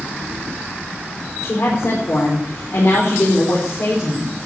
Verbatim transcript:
She had sent for him, and now she didn't know what to say to him.